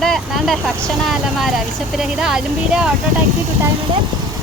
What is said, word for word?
ഭക്ഷണ അലമാര വിശപ്പുരഹിത ആലുംപീടിയ auto taxi കൂട്ടായ്മയുടെ